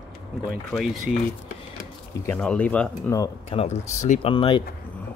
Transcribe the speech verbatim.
going crazy. You cannot live, uh, no, cannot sleep at night.